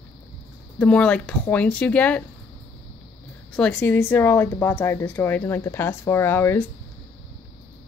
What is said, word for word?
the more like points you get. So like, see, these are all like the bots I destroyed in like the past four hours.